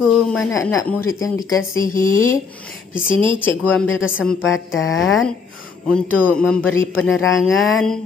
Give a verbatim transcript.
Anak-anak murid yang dikasihi, di sini cikgu ambil kesempatan untuk memberi penerangan